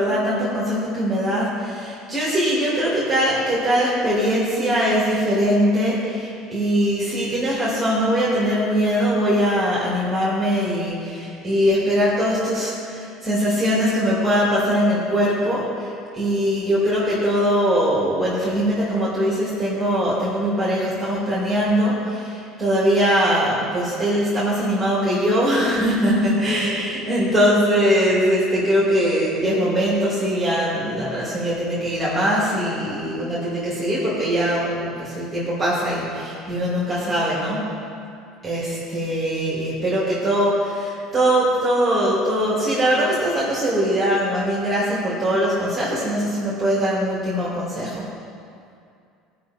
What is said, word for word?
tanto consejo que me das. Yo sí, yo creo que cada, que cada experiencia es diferente y sí, tienes razón, no voy a tener miedo, voy a animarme y, y esperar todas estas sensaciones que me puedan pasar en el cuerpo. Y yo creo que todo, bueno, felizmente como tú dices, tengo, tengo mi pareja, estamos planeando, todavía pues él está más animado que yo, entonces este, creo que ya es momento, sí, ya la relación ya tiene que ir a más y uno tiene que seguir porque ya pues, el tiempo pasa y, y uno nunca sabe, ¿no? Este, espero que todo... Todo, todo, todo, sí, la verdad me estás dando seguridad, más bien gracias por todos los consejos y no sé si me puedes dar un último consejo.